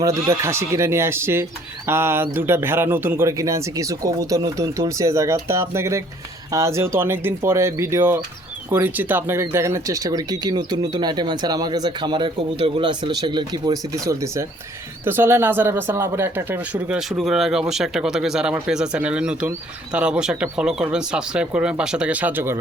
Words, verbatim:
আমরা দুটো খাসি কিনে নিয়ে আসছি, দুটো ভেড়া নতুন করে কিনে আনছি, কিছু কবুতর নতুন তুলছি এই জায়গা। তা আপনাকে যেহেতু অনেক দিন পরে ভিডিও করেছি, তা আপনাকে দেখানোর চেষ্টা করি কী কী নতুন নতুন আইটেম আছে আর আমার কাছে খামারের কবুতরগুলো আসছিলো সেগুলোর কী পরিস্থিতি চলতেছে। তো চলে না যারা পেছাল না পরে একটা একটা শুরু করে শুরু করার আগে অবশ্যই একটা কথা যারা আমার পেজ চ্যানেলে নতুন তারা অবশ্যই একটা ফলো করবেন, সাবস্ক্রাইব করবেন, পাশে থেকে সাহায্য করবেন।